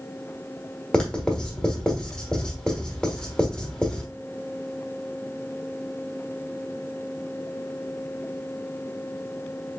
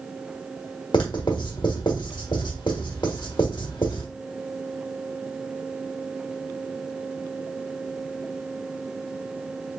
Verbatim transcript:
(no speech)